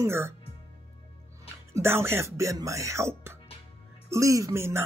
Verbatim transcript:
Thou hast been my help. Leave me not.